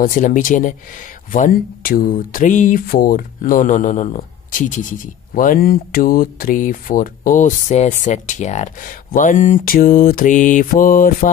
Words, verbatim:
कौन सी लंबी चेन है? One two three four, no no no no no, छी छी छी छी, वन टू थ्री फोर, ओ से सेट यार, one two three four five